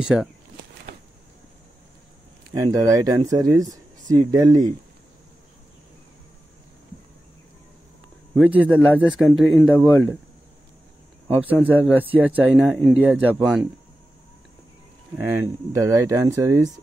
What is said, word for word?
And the right answer is C, Delhi. Which is the largest country in the world? Options are Russia, China, India, Japan. And the right answer is